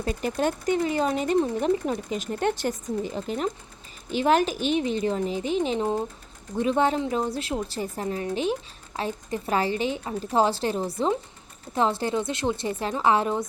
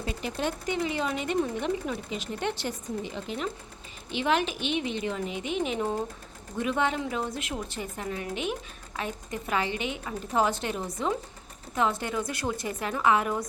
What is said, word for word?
పెట్టే ప్రతి వీడియో అనేది ముందుగా మీకు నోటిఫికేషన్ అయితే వచ్చేస్తుంది. ఓకేనా, ఇవాళ ఈ వీడియో అనేది నేను గురువారం రోజు షూట్ చేశానండి. అయితే ఫ్రైడే అంటే థర్స్డే రోజు థర్స్డే రోజు షూట్ చేశాను. ఆ రోజు